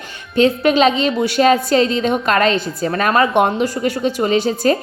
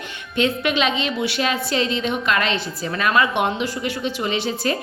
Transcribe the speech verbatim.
Face pack লাগিয়ে বসে আছি আর এইদিকে দেখো কারা এসেছে, মানে আমার গন্ধ শুকে শুকে চলে এসেছে।